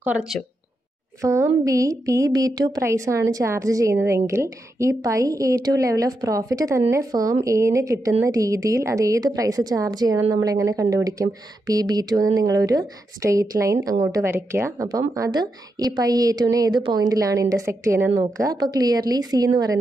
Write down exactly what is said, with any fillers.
കുറച്ചു. Firm B P B to പ്രൈസാണ് charge ചെയ്യുന്നതെങ്കിൽ ഈ pi A two level of profit തന്നെ ഫേം എന് കിട്ടുന്ന രീതിയിൽ അത് ഏത് പ്രൈസ് ചാർജ് ചെയ്യണം നമ്മളെങ്ങനെ കണ്ടുപിടിക്കും? പി ബി ടു എന്ന് നിങ്ങളൊരു സ്ട്രെയിറ്റ് ലൈൻ അങ്ങോട്ട് വരയ്ക്കുക. അപ്പം അത് ഈ പൈ എ ടുവിനെ ഏത് പോയിന്റിലാണ് ഇൻ്റർസെക്റ്റ് ചെയ്യുന്നത് നോക്കുക. അപ്പോൾ ക്ലിയർലി സി എന്ന് പറയുന്നത്